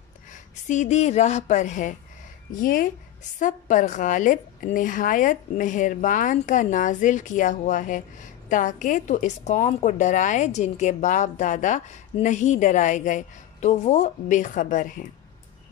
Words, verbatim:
सीधी राह पर है, ये सब पर गालिब निहायत मेहरबान का नाजिल किया हुआ है, ताकि तो इस कौम को डराए जिनके बाप दादा नहीं डराए गए तो वो बेखबर हैं।